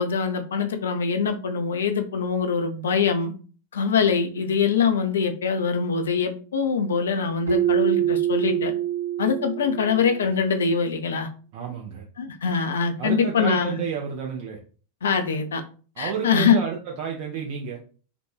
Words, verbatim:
போது அந்த பணத்துக்கு நம்ம என்ன பண்ணுவோம்? ஏது பண்ணுவோங்கிற ஒரு பயம், கவலை இது எல்லாம் வந்து எப்பயாவது வரும்போது, எப்பவும் போல நான் வந்து கடவுள்கிட்ட சொல்லிட்டேன். அதுக்கப்புறம் கணவரே கண்கண்ட தெய்வம் இல்லைங்களா? ஆமாங்க. ஆ அடுத்த கண்டிப்பா தாய் நான் தந்தை அவர் தானுங்களே! அதேதான். அவருக்கு வந்து அடுத்த தாய் தந்தை நீங்க.